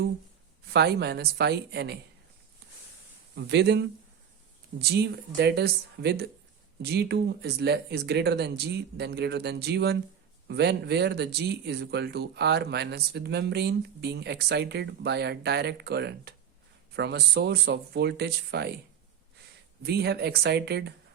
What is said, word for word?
phi minus phi Na within G, that is with G two is le is greater than G, then greater than G one, when where the G is equal to R minus with membrane being excited by a direct current from a source of voltage phi. We have excited